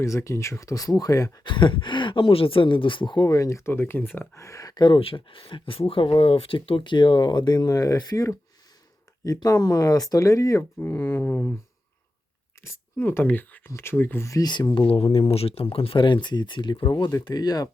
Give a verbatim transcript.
і закінчу, хто слухає. А може це не дослуховує ніхто до кінця. Коротше, слухав в Тіктокі один ефір, і там столярі, ну там їх чоловік вісім було, вони можуть там конференції цілі проводити. І я